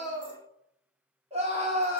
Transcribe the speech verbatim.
(no speech)